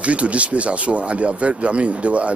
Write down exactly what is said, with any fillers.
free to this place and so on, and they are very, I mean, they were